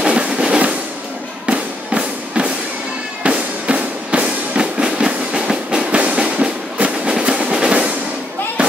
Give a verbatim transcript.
(no speech)